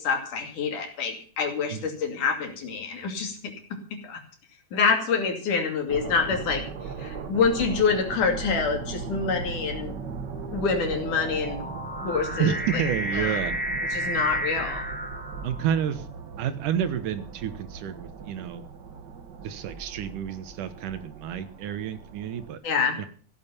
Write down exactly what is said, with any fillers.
sucks. I hate it. Like, I wish this didn't happen to me. And it was just like, oh my God. That's what needs to be in the movie. It's not this, like, once you join the cartel, it's just money and women and money and horses. Like, yeah. It's just not real. I'm kind of, I've, I've never been too concerned with, you know, just like street movies and stuff kind of in my area and community. But yeah. You know,